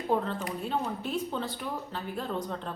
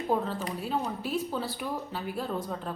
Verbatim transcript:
ಪೌಡ್ರನ್ನ ತೊಗೊಂಡಿದ್ದೀನಿ. ಒಂದು ಟೀ ಸ್ಪೂನಷ್ಟು ನಾವೀಗ ರೋಸ್ ವಾಟರ್